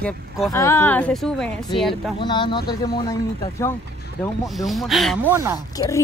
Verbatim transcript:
qué cosa ah, se sube. Ah, se sube, es sí, cierto. Una vez nosotros hicimos una imitación de, un, de un, una mona. Qué rico.